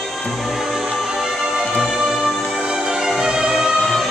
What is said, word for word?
(no speech)